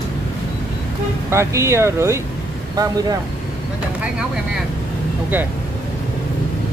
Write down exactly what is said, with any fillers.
ba ký rưỡi, ba mươi gram. Nó chẳng thấy ngấu em nha. Ok.